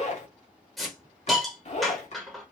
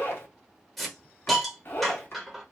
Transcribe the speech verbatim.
(no speech)